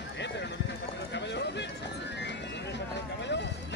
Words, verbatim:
Eh, pero no me dejas pasar el caballo, ¿no?